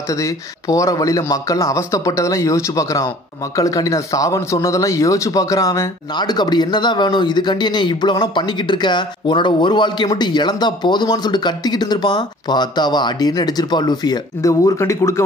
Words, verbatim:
போற வழியில மக்கள் அவஸ்தப்பட்டதெல்லாம் யோசிச்சு பாக்குறான். மக்களுக்காண்டி நான் சாவன்னு சொன்னதெல்லாம் யோசிச்சு பாக்குறான். அவன் நாடுக்கு அப்படி என்னதான் வேணும், இதுக்காண்டி என்ன இவ்வளவு பண்ணிக்கிட்டு இருக்க, உன்னோட ஒரு வாழ்க்கையை மட்டும் இழந்தா போதுமான்னு சொல்லிட்டு கத்திக்கிட்டு இருந்திருப்பான். பார்த்தா அவ அடின்னு அடிச்சிருப்பா லூஃபிய. இந்த ஊருக்காண்டி கொடுக்க